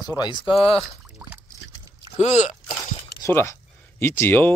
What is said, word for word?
そらいいっすか。ふう、そら、一よ。